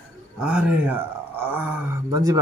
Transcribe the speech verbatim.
अरे यार, बंजी